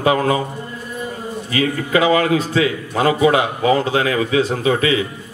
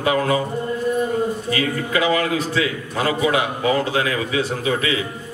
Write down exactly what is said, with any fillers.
ఉన్నాం. ఇక్కడ వాళ్ళకి ఇస్తే మనకు కూడా బాగుంటుందనే ఉద్దేశంతో